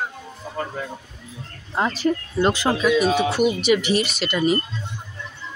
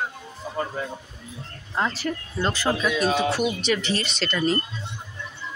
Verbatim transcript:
আছে লোক সংখ্যা, কিন্তু খুব যে ভিড় সেটা নেই।